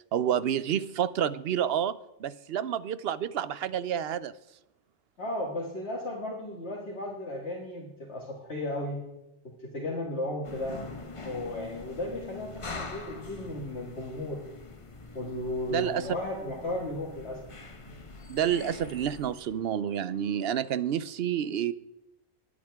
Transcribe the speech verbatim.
هو بيغيب فترة كبيرة اه بس لما بيطلع بيطلع بحاجة ليها هدف. اه بس للأسف برضو دلوقتي بعض الأغاني بتبقى سطحية قوي وبتتجنب العمق ده، ويعني وده بيخلينا نفقد جزء كتير من الجمهور ده للأسف. والمحتوى المحتوى اللي هو للأسف. ده للأسف اللي احنا وصلنا له. يعني أنا كان نفسي